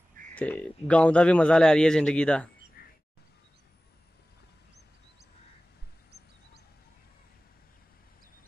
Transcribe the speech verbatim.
ते गाँव का भी मज़ा लै रही है जिंदगी का।